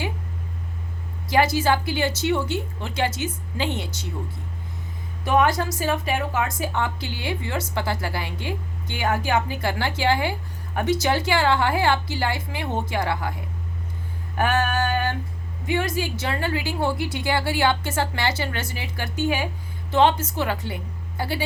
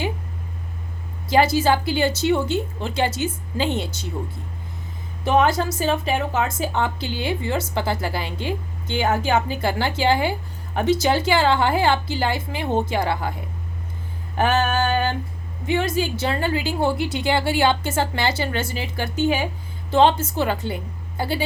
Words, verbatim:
क्या चीज़ आपके लिए अच्छी होगी और क्या चीज़ नहीं अच्छी होगी। तो आज हम सिर्फ टैरो कार्ड से आपके लिए व्यूअर्स पता लगाएंगे कि आगे आपने करना क्या है, अभी चल क्या रहा है, आपकी लाइफ में हो क्या रहा है। व्यूअर्स ये एक जर्नल रीडिंग होगी, ठीक है। अगर ये आपके साथ मैच एंड रेजोनेट करती है तो आप इसको रख लें, अगर